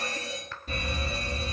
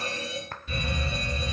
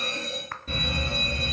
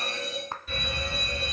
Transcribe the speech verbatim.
(no speech)